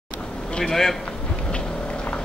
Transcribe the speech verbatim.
Probably left.